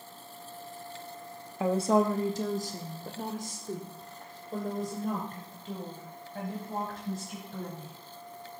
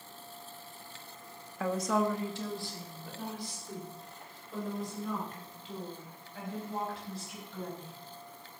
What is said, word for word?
I was already dozing, but not asleep, when there was a knock at the door, and in walked Mister Glennie.